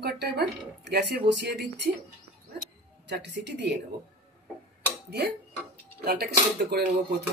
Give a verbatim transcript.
কুকারটা এবার গ্যাসে বসিয়ে দিচ্ছি, চারটে সিটি দিয়ে নেব, দিয়ে ডালটাকে সেদ্ধ করে নেবো প্রথমে।